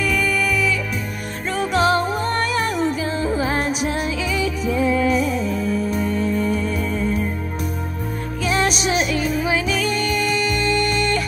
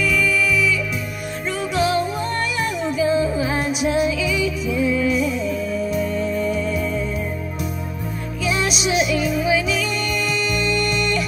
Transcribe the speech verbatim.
如果我要更完整一点，也是因为你。